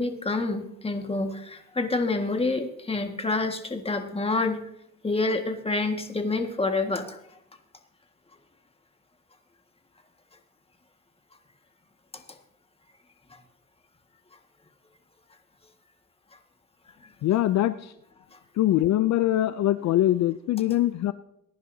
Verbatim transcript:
may come and go, but the memory, uh, trust, the bond, real friends remain forever. Yeah, that's true. Remember uh, our college days? We didn't have